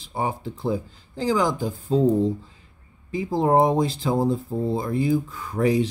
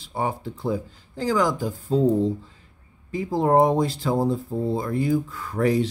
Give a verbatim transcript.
off the cliff. Think about the fool. People are always telling the fool, are you crazy?